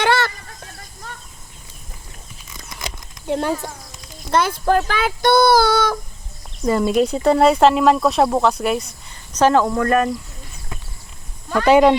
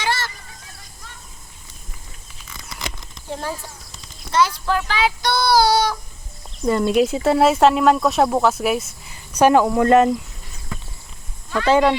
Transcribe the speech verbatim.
Guys, for part two. Dami guys, ito na taniman ko siya bukas guys. Sana umulan. Matay ron.